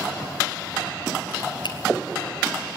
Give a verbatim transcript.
(no speech)